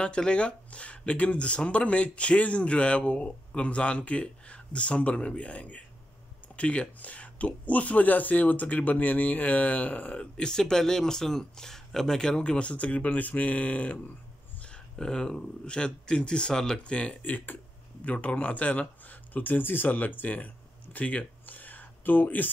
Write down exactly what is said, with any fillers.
चलेगा, लेकिन दिसंबर में छः दिन जो है वो रमज़ान के दिसंबर में भी आएंगे, ठीक है। तो उस वजह से वो तकरीबन यानी इससे पहले मसलन मैं कह रहा हूँ कि मसलन तकरीबन इसमें शायद तैंतीस साल लगते हैं, एक जो टर्म आता है ना तो तैंतीस साल लगते हैं, ठीक है। तो इस